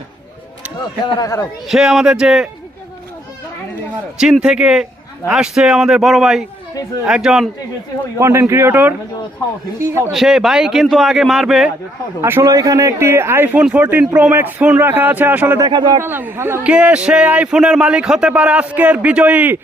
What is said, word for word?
সে আমাদের যে চীন থেকে আসছে আমাদের বড় ভাই, একজন কন্টেন্ট ক্রিয়েটর। সে ভাই কিন্তু আগে মারবে। আসলে এখানে একটি iPhone fourteen pro max phone রাখা আছে। আসলে দেখা যাক কে সে আইফোনের মালিক হতে পারে আজকের বিজয়ী।